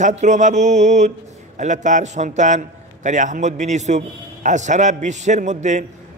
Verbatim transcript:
ছাত্র মাবুদ আল্লাহ তার সন্তান কারি আহমদ বিন ইউসুফ আর সারা বিশ্বের মধ্যে